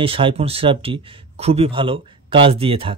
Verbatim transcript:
এই সাইফন সিরাপটি খুবই ভালো কাজ দিয়ে থাকে।